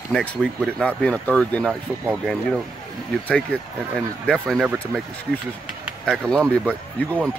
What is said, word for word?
next week with it not being a Thursday night football game. You know, you take it, and, and definitely never to make excuses at Columbia, but you go and